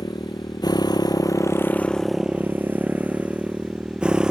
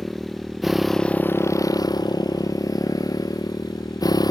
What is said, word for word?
(no speech)